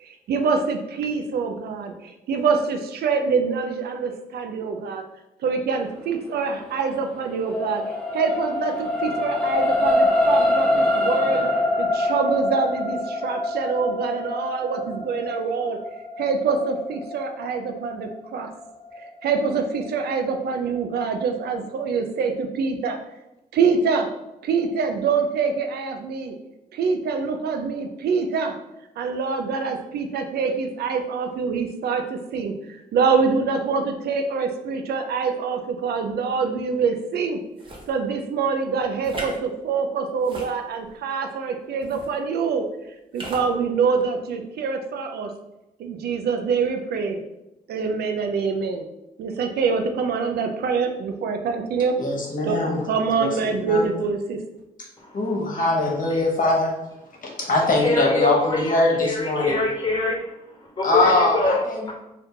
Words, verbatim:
Give us the peace, oh God. Give us the strength, the knowledge, and understanding, oh God, so we can fix our eyes upon you, oh God. Help us not to fix our eyes upon the problem of this world, the troubles and the distraction, oh God, and all what is going around. Help us to fix our eyes upon the cross. Help us to fix our eyes upon you, God, just as how you say to Peter, Peter, Peter, don't take your eye off me. Peter, look at me, Peter. And Lord God, as Peter takes his eyes off you, he starts to sing. Lord, we do not want to take our spiritual eyes off you, because Lord, we will sing. So this morning, God, help us to focus, oh God, and cast our cares upon you, because we know that you care for us. In Jesus' name we pray. Amen and amen. Mister K, you want to come on with that prayer before I continue? Yes, ma'am. Come on, my beautiful sister. Ooh, hallelujah, Father. I thank you that we already heard this morning. Oh,